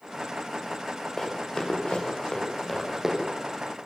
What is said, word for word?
(no speech)